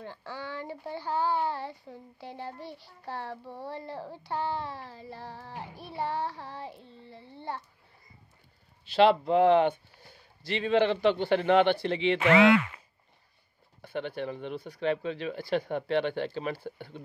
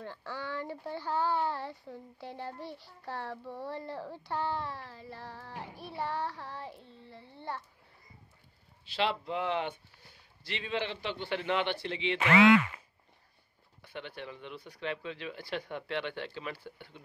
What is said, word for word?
कुरान पढ़ा सुनते नबी का बोल उठा, ला इलाहा इल्लल्लाह। शाबाश जी भी। मेरा करता आपको सारी नात अच्छी लगी तो सारा चैनल जरूर सब्सक्राइब कर, जो अच्छा सा प्यारा सा कमेंट